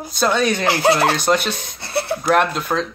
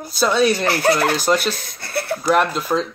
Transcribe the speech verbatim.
Some of these are gonna be familiar, so let's just grab the first.